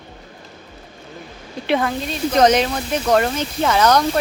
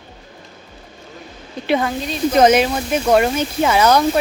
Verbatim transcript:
একটু হাঙ্গেরির জলের মধ্যে গরমে কি আরাম করে